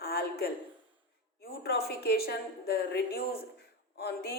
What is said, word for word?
algal. Eutrophication, the reduce on the